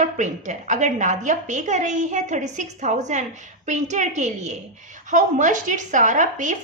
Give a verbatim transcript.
printer, अगर नादिया पे कर रही है थर्टी सिक्स थाउजेंड प्रिंटर के लिए, हाउ मच डिड सारा पे